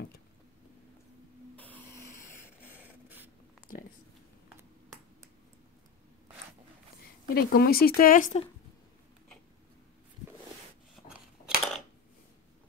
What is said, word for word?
Mira, ¿y cómo hiciste esto?